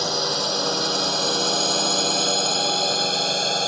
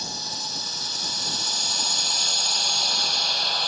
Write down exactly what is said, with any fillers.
(no speech)